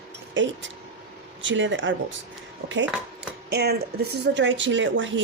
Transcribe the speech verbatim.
eight chile de arbos, okay? And this is the dried chile guajillo.